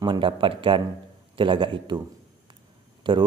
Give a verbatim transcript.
mendapatkan telaga itu. Terus